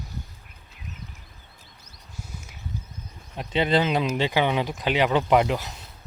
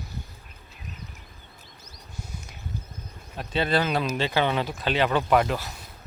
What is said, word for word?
અત્યારે તમને દેખાડવાનું હતું ખાલી આપણો પાડો.